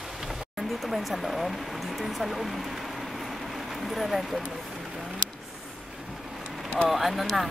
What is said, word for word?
Nandito ba yun sa loob? Dito yun sa loob. Hindi re-record mo. Oh, ano na.